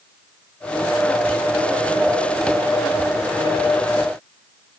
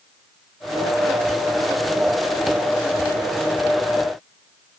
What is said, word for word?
(no speech)